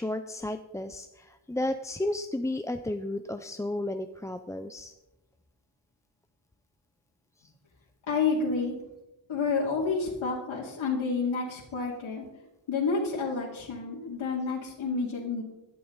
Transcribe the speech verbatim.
short sightedness that seems to be at the root of so many problems. I agree. We're always focused on the next quarter, the next election, the next immediate need.